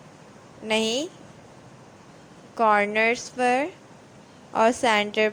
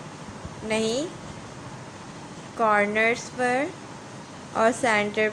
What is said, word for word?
नहीं, कॉर्नर्स पर और सेंटर